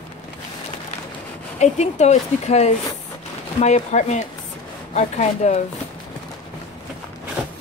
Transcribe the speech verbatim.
I think though it's because my apartments are kind of